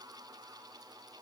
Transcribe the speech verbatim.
(no speech)